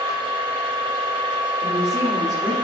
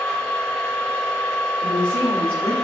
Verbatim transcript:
And the scene was really